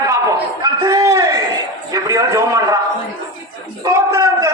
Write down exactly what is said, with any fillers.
பாப்போம். எப்படியோ ஜோம் பண்றான்.